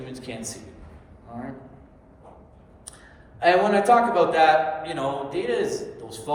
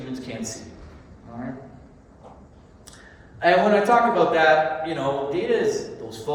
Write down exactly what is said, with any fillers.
humans can't see. All right? And when I talk about that, you know, data is those